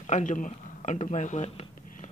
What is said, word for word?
under my under my lip.